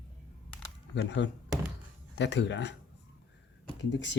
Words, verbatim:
gần hơn. Ta thử đã. Kiến thức